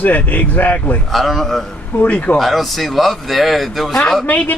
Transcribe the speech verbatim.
Exactly. I don't know. Uh, Booty call. I don't see love there. There was love.